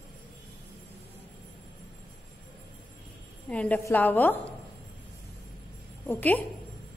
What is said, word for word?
and a flower. Okay.